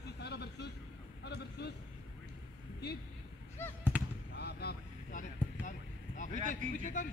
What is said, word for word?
Här Robertsus. Här Robertsus. Keep. Ja, bra. Där. Där. Ja, bitte, bitte dann.